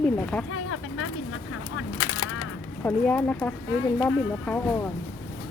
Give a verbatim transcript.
บินเหรอคะใช่ค่ะเป็นบ้าบินมะพร้าวอ่อนค่ะขออนุญาตนะคะนี่เป็นบ้าบินมะพร้าวอ่อน